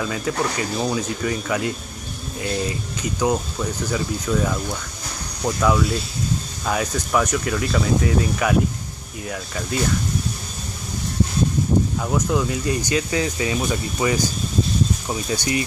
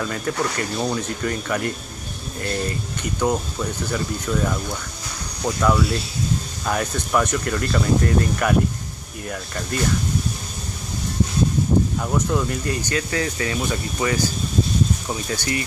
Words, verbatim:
Realmente porque el mismo municipio de Incali eh, quitó pues este servicio de agua potable a este espacio que irónicamente es de Incali y de alcaldía. Agosto de dos mil diecisiete tenemos aquí pues Comité Cívico